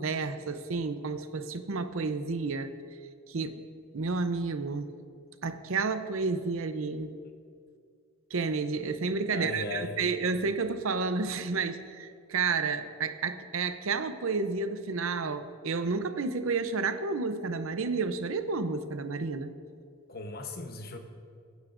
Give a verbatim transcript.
versa, assim, como se fosse tipo uma poesia, que, meu amigo, aquela poesia ali, Kennedy, é sem brincadeira, eu É, sei, eu sei que eu tô falando assim, mas, cara, a- a- é aquela poesia do final. Eu nunca pensei que eu ia chorar com a música da Marina, e eu chorei com a música da Marina. como assim você chorou?